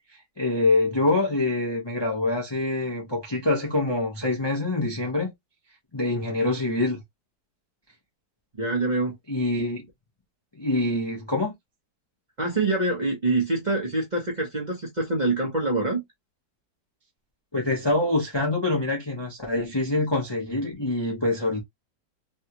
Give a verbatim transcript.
Eh, yo eh, me gradué hace poquito, hace como seis meses, en diciembre, de ingeniero civil. Ya, ya veo. Y, y ¿cómo? Ah, sí, ya veo. ¿Y, y si está, si estás ejerciendo, si estás en el campo laboral? Pues he estado buscando, pero mira que no está difícil conseguir y pues ahorita